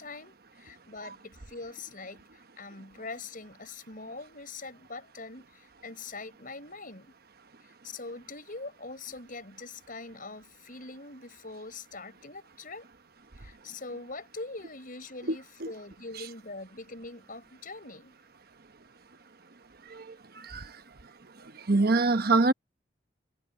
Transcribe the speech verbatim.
time, but it feels like I'm pressing a small reset button inside my mind. So, do you also get this kind of feeling before starting a trip? So, what do you usually feel during the beginning of journey? Yeah,